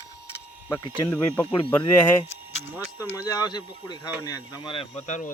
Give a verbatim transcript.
બાકી ચંદુભાઈ પકોડી ભરી રહ્યા છે. મસ્ત મજા આવશે પકોડી ખાવાની. તમારે વધારો